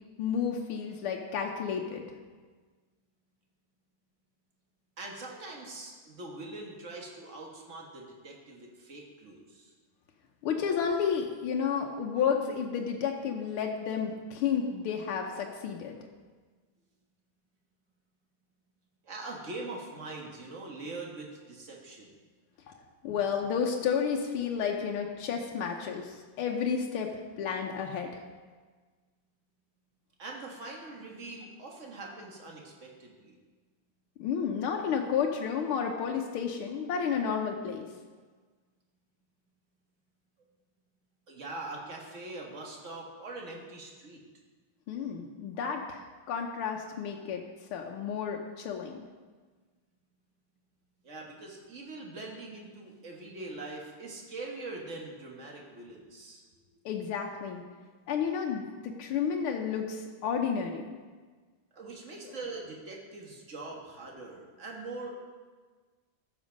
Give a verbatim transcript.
move feels like calculated. And sometimes the villain tries to outsmart the detective with fake clues. Which is only, you know, works if the detective let them think they have succeeded. A game of minds, you know, layered with deception. Well, those stories feel like, you know, chess matches, every step planned ahead. And the final reveal often happens unexpectedly. Mm, not in a courtroom or a police station, but in a normal place. Yeah, a cafe, a bus stop, or an empty street. Hmm, that contrast make it uh, more chilling. Yeah, because evil blending into everyday life is scarier than dramatic villains. Exactly. And you know, the criminal looks ordinary. Uh, Which makes the detective's job harder and more